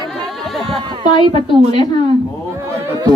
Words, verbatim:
ปล่อยประตูเลยค่ะ